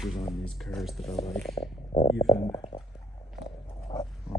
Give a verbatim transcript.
on these cars that are like even